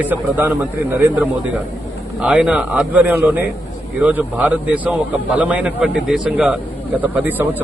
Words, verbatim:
దేశ ప్రధానమంత్రి నరేంద్ర మోదీ గారు ఆయన ఆధ్వర్యంలోనే ఈరోజు భారతదేశం ఒక బలమైనటువంటి దేశంగా గత పది సంవత్సరాలు